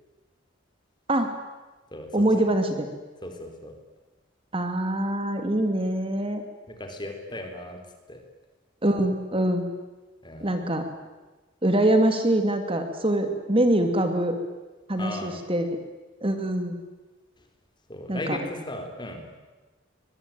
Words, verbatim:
あ、そう、そっ思い出ち。話で。そうそうそう。ああ、いいね。昔やったよな、っつって。うん、うん。うん。なんか、羨ましい、なんか、そういう目に浮かぶ話しああ、て、うん、そう、来月なんか、さ、うん。